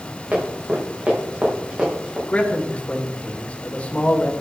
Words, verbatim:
Griffin displayed the keys with a small